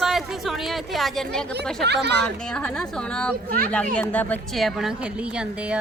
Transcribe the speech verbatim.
ਇੱਥੇ ਸੋਹਣੀਆਂ ਇੱਥੇ ਆ ਜਾਂਦੇ ਆ, ਗੱਪਾਂ ਛੱਪਾਂ ਮਾਰਦੇ ਆ ਹਨਾ, ਸੋਹਣਾ ਜੀ ਲੱਗ ਜਾਂਦਾ, ਬੱਚੇ ਆਪਣਾ ਖੇਲੀ ਜਾਂਦੇ ਆ।